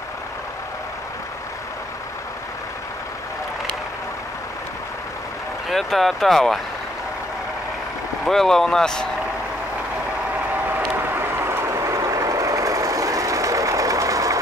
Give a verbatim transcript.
Это Оттава. Было у нас